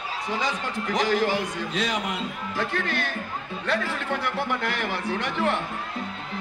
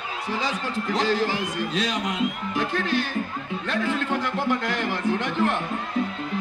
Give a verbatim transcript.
So lazima tupige hiyo house. Yeah man. Lakini nani tulifanya ngoma na yeye manzi? Unajua?